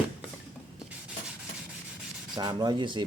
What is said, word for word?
สามร้อยยี่สิบ